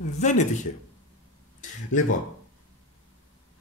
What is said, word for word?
Δεν είναι τυχαίο. Λοιπόν,